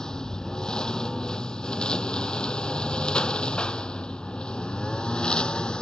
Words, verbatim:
(no speech)